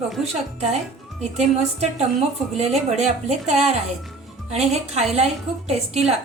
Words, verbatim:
बघू शकताय इथे मस्त टम्म फुगलेले वडे आपले तयार आहेत आणि हे खायलाही खूप टेस्टी लागतात।